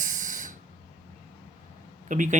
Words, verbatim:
कभी कहीं